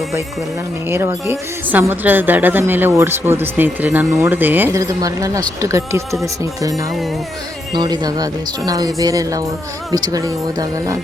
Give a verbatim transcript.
Bike ಎಲ್ಲ ನೇರವಾಗಿ ಸಮುದ್ರದ ದಡದ ಮೇಲೆ ಓಡಿಸ್ಬೋದು ಸ್ನೇಹಿತರೆ. ನಾನು ನೋಡಿದೆ, ಇದ್ರದ್ದು ಮರಳೆಲ್ಲ ಅಷ್ಟು ಗಟ್ಟಿ ಇರ್ತದೆ ಸ್ನೇಹಿತರೆ. ನಾವು ನೋಡಿದಾಗ ಅದೆಷ್ಟು ನಾವು ಬೇರೆ ಎಲ್ಲ ಬೀಚ್ಗಳಿಗೆ ಹೋದಾಗಲ್ಲ